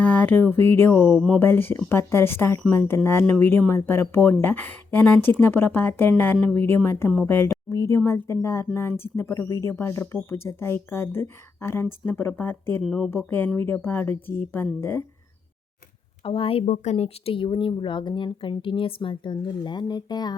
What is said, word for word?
ಯಾರು video mobile ಪತ್ತರ start ಮಲ್ತನ ಅರ್ನ video ಮಲ್ಪರ ಪೋಂಡ ಯಾನ್ ಅಂಚಿತ್ನ ಪೂರ ಪಾತೆಂಡ ಅರ್ನ ವೀಡಿಯೋ ಮಲ್ತ ಮೊಬೈಲ್ ವೀಡಿಯೋ ಮಲ್ತಂಡ ಅರ್ನ ಅಂಚಿತ್ನ ಪೂರ ವೀಡಿಯೋ ಪಾಡ್ರ ಪೋಪು ಜೊತೆ ಐಕಾದ್ ಆರ್ ಅಂಚಿತ್ನ ಪೂರ ಪಾತಿರ್ನು ಬೊಕ ಯಾನ್ ವೀಡಿಯೋ ಪಾಡುಜಿ ಪಂದ್ ಅವಾಯಿ ಬೊಕ ನೆಕ್ಸ್ಟ್ ಈವ್ನಿಂಗ್ ವ್ಲಾಗ್ ನಾನು ಕಂಟಿನ್ಯೂಸ್ ಮಲ್ತೊಂದುಲ್ಲೆ ನೆಟ್ಟೆ